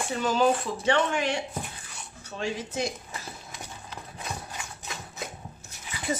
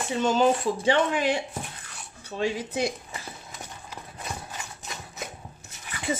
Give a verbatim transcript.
C'est le moment où il faut bien remuer pour éviter que